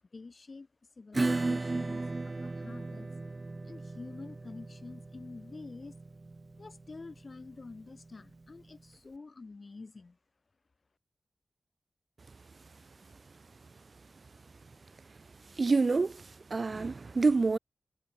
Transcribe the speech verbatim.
They shape civilizations, our habits, and human connections in ways we're still trying to understand, and it's so amazing. You know, um, the more